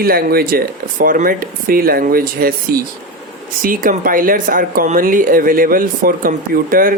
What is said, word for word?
Language है, format free language है सी। C compilers are commonly available for computer